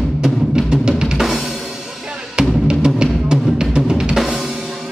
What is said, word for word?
(no speech)